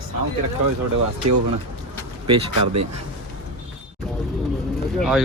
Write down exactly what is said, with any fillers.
ਸਾਂਭ ਕੇ ਰੱਖਿਆ ਹੋਇਆ ਤੁਹਾਡੇ ਵਾਸਤੇ, ਉਹ ਹੁਣ ਪੇਸ਼ ਕਰਦੇ ਆ।